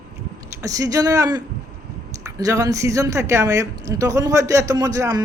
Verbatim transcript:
সিজনে আমি যখন সিজন থাকে আমি তখন হয়তো এত মজা